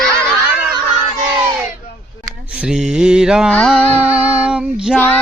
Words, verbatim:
श्री राम जा